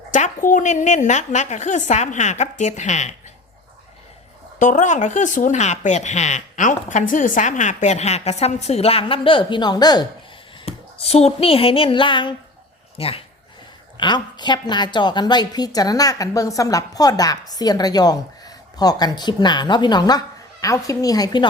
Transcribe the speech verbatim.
จับคู่เน้นๆนักนักก็คือสามห้ากับเจ็ดห้าตัวร่องก็คือศูนย์ห้าแปดห้าเอาคันซื้อสามห้าแปดห้ากับซ้ำซื้อล่างน้ำเด้อพี่น้องเด้อสูตรนี่ให้เน้นล่างเนี่ยเอาแคปหน้าจอกันไว้พิจารณากันเบิ่งสำหรับพ่อดาบเซียนระยองพอกันคลิปหน้าเนาะพี่น้องเนาะเอาคลิปนี้ให้พี่น้อง